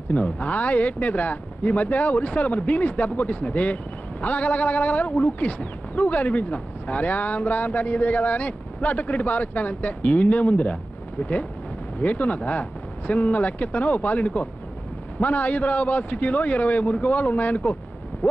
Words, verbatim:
ఏట్నేదిరా ఈ మధ్య ఒరిస్సాలో మన బీనిస్ దెబ్బ కొట్టిస్తున్నది అలాగలాగలాగలా ఉలుక్కిసిన నువ్వు కనిపించినావు సరే ఆంధ్ర అంతా నీదే కదా అని లటుక్కురెడ్డి బాగా వచ్చినాను అంతే ఈయనే ముందురా బిటే ఏటున్నదా చిన్న లెక్కెత్తనో పాలినుకో మన హైదరాబాద్ సిటీలో ఇరవై మురికి వాళ్ళు ఉన్నాయనుకో